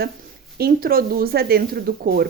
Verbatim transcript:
introduza dentro do corpo.